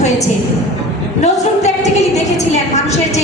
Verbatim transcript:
হয়েছে। নজরুল প্র্যাকটিক্যালি দেখেছিলেন মানুষের যে